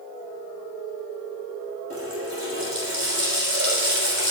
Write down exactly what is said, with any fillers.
(no speech)